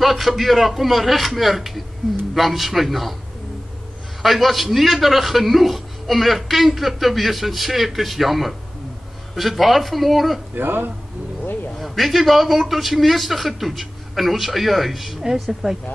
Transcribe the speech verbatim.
Wat gebeur? Daar kom 'n regmerkie langs my naam. Hy was nederig genoeg om erkentlik te wees en sê ek is jammer. Is dit waar vanmôre? Ja. Weet jy waar word ons die meeste getoets? In ons eie huis. Is 'n feit.